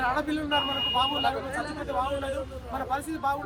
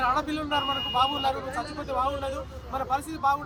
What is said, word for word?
ఆడపిల్లలు ఉన్నారు, మనకు బాబు ఉన్నారు, చచ్చిపోతే బాగుండదు, మన పరిస్థితి బాగుండదు.